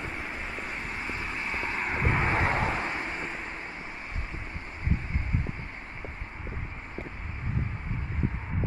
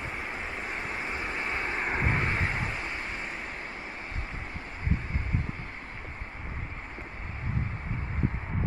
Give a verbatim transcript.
(no speech)